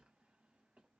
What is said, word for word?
(no speech)